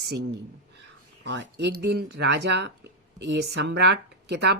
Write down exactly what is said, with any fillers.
Singing. और एक दिन राजा, ये सम्राट किताब